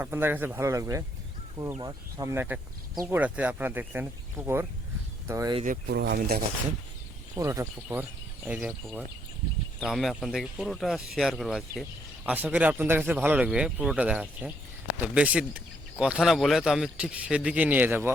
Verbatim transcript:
আপনাদের কাছে ভালো লাগবে। পুরো মাঠ, সামনে একটা পুকুর আছে, আপনারা দেখছেন পুকুর। তো এই যে পুরো আমি দেখাচ্ছি পুরোটা পুকুর, এই যে পুকুর। তো আমি আপনাদেরকে পুরোটা শেয়ার করবো আজকে, আশা করি আপনাদের কাছে ভালো লাগবে। পুরোটা দেখাচ্ছে, তো বেশি কথা না বলে তো আমি ঠিক সেদিকে নিয়ে যাব।